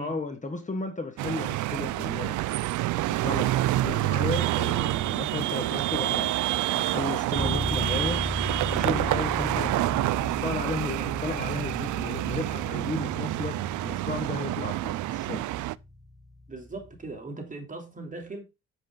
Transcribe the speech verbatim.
اه انت بص، طول ما انت بتحل المشكله عشان انت بتاخد المشكله دي معايا عشان تختار عليها تطلع عليها دي في نفس الوقت السؤال ده هيطلع بالظبط كده. وانت انت اصلا داخل